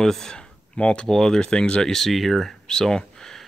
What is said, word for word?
with multiple other things that you see here. So